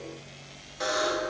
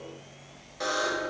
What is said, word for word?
(no speech)